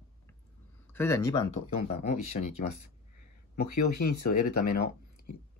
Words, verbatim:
それではにばんとよんばんを一緒にいきます。目標品質を得るための